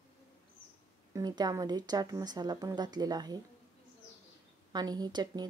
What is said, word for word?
मी त्यामध्ये चाट मसाला पण घातलेला आहे आणि ही चटणी